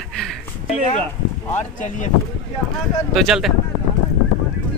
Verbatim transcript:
और चलिए तो चलते।